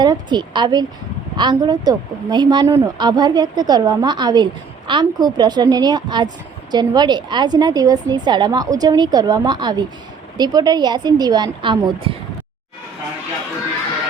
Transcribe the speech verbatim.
તરફથી આવેલ આગંતુક મહેમાનોનો આભાર વ્યક્ત કરવામાં આવેલ. આમ ખૂબ પ્રસન્નીય આયોજન વડે આજના દિવસની શાળામાં ઉજવણી કરવામાં આવી. રિપોર્ટર યાસીન દિવાન, આમોદ.